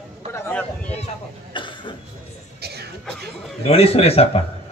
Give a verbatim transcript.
दोन्ही सुरेश आप्पा